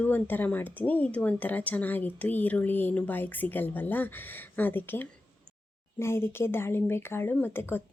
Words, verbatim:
ಇದು ಒಂಥರ ಮಾಡ್ತೀನಿ, ಇದು ಒಂಥರ ಚೆನ್ನಾಗಿತ್ತು. ಈರುಳ್ಳಿ ಏನು ಬಾಯಿಗೆ ಸಿಗಲ್ವಲ್ಲ, ಅದಕ್ಕೆ ನಾ ಇದಕ್ಕೆ ದಾಳಿಂಬೆ ಕಾಳು ಮತ್ತು ಕೊತ್